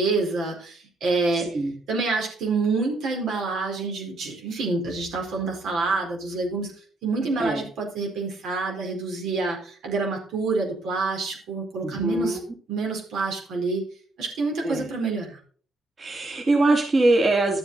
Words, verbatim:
Eh, Sim. também acho que tem muita embalagem de de enfim, a gente estava falando da salada, dos legumes, tem muita embalagem É. que pode ser repensada, reduzir a a gramatura do plástico, colocar menos Uhum. menos plástico ali. Acho que tem muita coisa É. pra melhorar. Eu acho que, eh, às